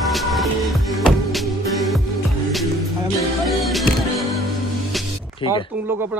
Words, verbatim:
और तुम लोग अपना